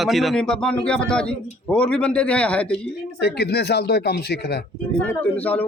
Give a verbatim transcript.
ਮੈਨੂੰ ਨਹੀਂ ਪਤਾ, ਮੈਨੂੰ ਕੀ ਪਤਾ ਜੀ, ਹੋਰ ਵੀ ਬੰਦੇ ਦੇ ਹੈ ਤੇ ਜੀ। ਇਹ ਕਿੰਨੇ ਸਾਲ ਤੋਂ ਇਹ ਕੰਮ ਸਿੱਖ ਰਿਹਾ? ਤਿੰਨ ਸਾਲ